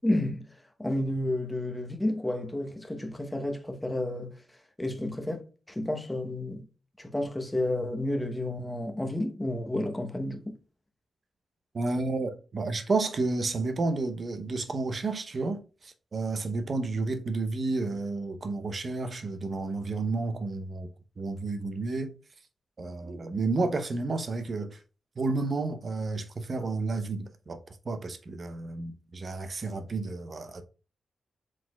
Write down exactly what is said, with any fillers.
Mhm. En milieu de, de ville, quoi. Et toi, qu'est-ce que tu préférais? Tu préfères, euh, est-ce qu'on préfère? Tu penses, euh, tu penses que c'est euh, mieux de vivre en, en ville ou à la campagne, du coup? Euh, bah, je pense que ça dépend de, de, de ce qu'on recherche, tu vois. Euh, ça dépend du rythme de vie euh, que l'on recherche, de l'en- l'environnement qu'on, où on veut évoluer. Euh, mais moi, personnellement, c'est vrai que pour le moment, euh, je préfère euh, la ville. Alors pourquoi? Parce que euh, j'ai un accès rapide euh,